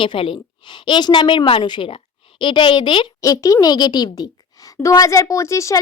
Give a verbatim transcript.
ফেলেন এস নামের মানুষেরা। এটা এদের একটি নেগেটিভ দিক। দু হাজার পঁচিশ সালে